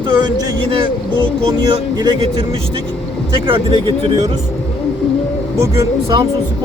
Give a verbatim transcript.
hafta önce yine bu konuyu dile getirmiştik. Tekrar dile getiriyoruz. Bugün Samsun Spor